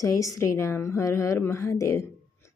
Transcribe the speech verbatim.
Jay Shri Ram. Har Har Mahadev.